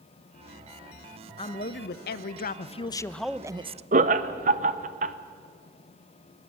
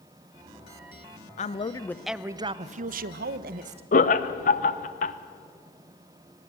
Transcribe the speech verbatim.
I'm loaded with every drop of fuel she'll hold, and it's...